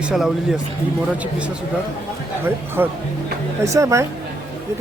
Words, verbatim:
पिसा लावलेली असते. ही मोराची पिसा सुद्धा हळद. कैसा आहे भाई?